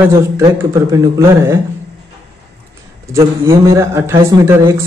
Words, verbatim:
जो track perpendicular है, जब ये मेरा अट्ठाईस मीटर एक